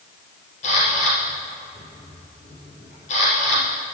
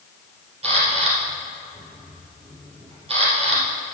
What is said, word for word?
(no speech)